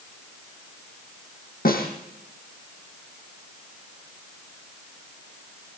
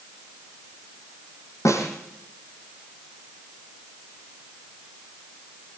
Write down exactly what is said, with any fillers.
(no speech)